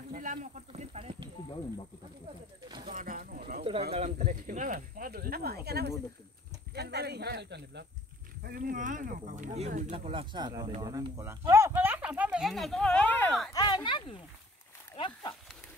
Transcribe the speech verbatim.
Bilang mo kartukin pare itu. Itu jauh yang baku tadi. Ada anu, itu dalam trek. Apa ikan apa sih? Yang tadi. Ay mo nga ano. Iya, wala ko laksa, orang ko laksa. Oh, laksa pa may enggak to. Ah, nan. Laksa.